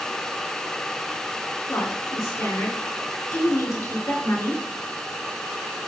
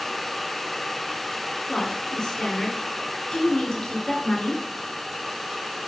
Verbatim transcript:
Well, Miss Garrett, do you mean to keep that money?